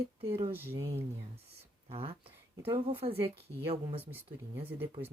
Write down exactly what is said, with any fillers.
heterogêneas, tá? Então, eu vou fazer aqui algumas misturinhas e depois